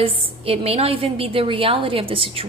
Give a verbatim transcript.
It may not even be the reality of the situation.